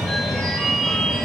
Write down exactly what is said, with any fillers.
(no speech)